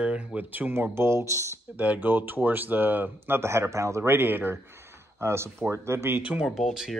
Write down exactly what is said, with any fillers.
with two more bolts that go towards the, not the header panel, the radiator uh, support. There'd be two more bolts here.